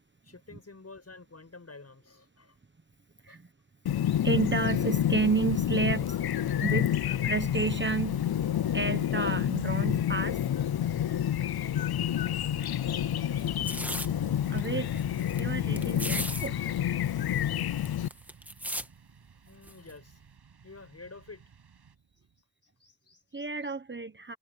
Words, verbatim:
Shifting symbols and quantum diagrams. Enters scanning slabs with crustaceans as the drones pass. Await your reading that. Hmm, yes, you have heard of it. Heard of it.